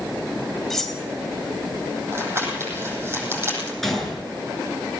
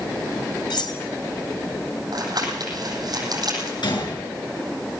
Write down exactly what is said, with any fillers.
(no speech)